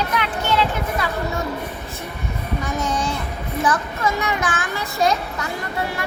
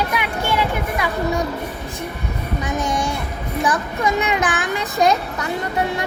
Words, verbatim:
এটা আটকে রেখেছে তখন মানে লক্ষণ রাম এসে তন্ন তন্ন